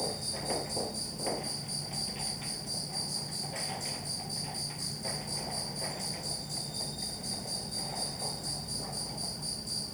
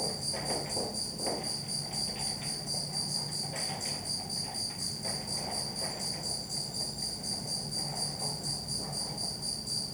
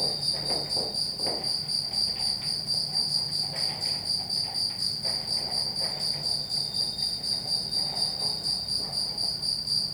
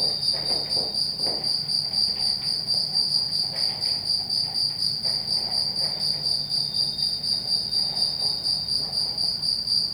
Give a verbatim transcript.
(no speech)